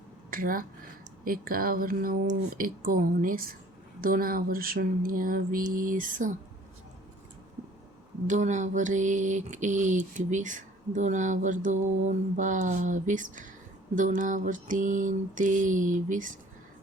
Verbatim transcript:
अठरा एकावर नऊ एकोणीस, दोनावर शून्य वीस, दोनावर एक एकवीस, दोनावर दोन बावीस, दोनावर तीन तेवीस,